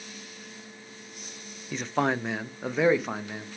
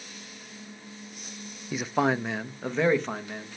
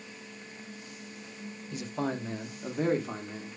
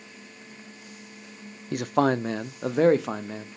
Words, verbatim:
He's a fine man, a very fine man.